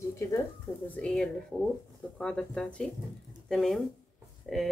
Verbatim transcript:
دي كده الجزئيه اللي فوق القاعده بتاعتي تمام. آه